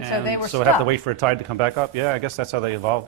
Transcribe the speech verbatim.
And so they were so stuck. Have to wait for a tide to come back up. Yeah, I guess that's how they evolved.